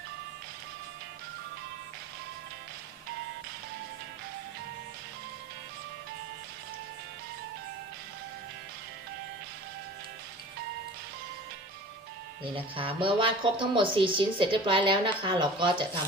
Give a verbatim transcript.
นี่นะคะเมื่อวาดครบทั้งหมดสี่ชิ้นเสร็จเรียบร้อยแล้วนะคะเราก็จะทำ